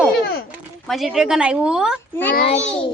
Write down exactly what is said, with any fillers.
Masih dragon ayu?